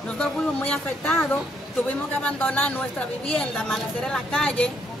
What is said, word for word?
Nosotros fuimos muy afectados, tuvimos que abandonar nuestra vivienda, amanecer en la calle.